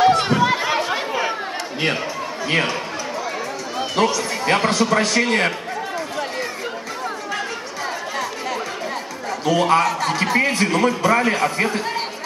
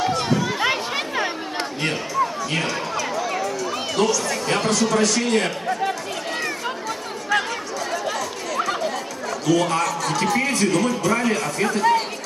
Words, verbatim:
Нет, нет. Ну, я прошу прощения. Ну, а в Википедии, ну, мы брали ответы...